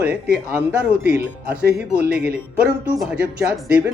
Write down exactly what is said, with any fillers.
ते आमदार होतील असेही बोलले गेले, परंतु भाजपच्या देवेंद्र